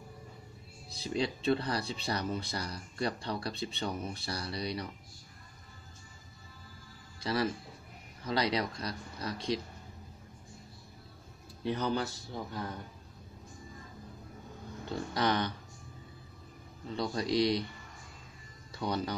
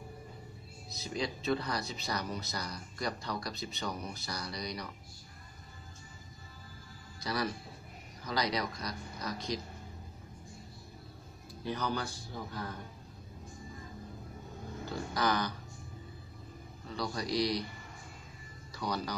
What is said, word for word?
สิบเอ็ดจุดห้าสิบสาม องศาเกือบเท่ากับสิบสององศาเลยเนาะจากนั้นเท่าไหร่แล้วครับคิดนี่เฮามาสอบหาตัว r ลบกับ a ถอนเอา